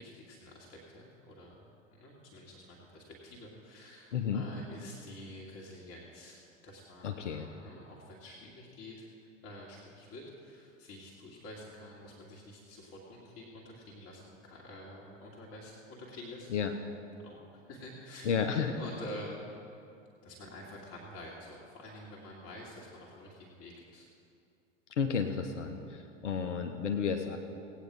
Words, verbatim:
Wichtigsten Aspekte oder, ne, zumindest aus meiner Perspektive, Mhm. äh, ist die Resilienz, dass man, Okay. ähm, auch wenn's schwierig geht äh, schwierig wird, sich durchbeißen kann, dass man sich nicht sofort unkrie unterkriegen lassen ka äh, unterlässt unterkriegen lässt. Ja. Genau. Ja. Und, ähm, dass man einfach dranbleiben soll, vor allen Dingen, wenn man weiß, dass man auf'm richtigen Weg ist. Okay, interessant. Und wenn du jetzt a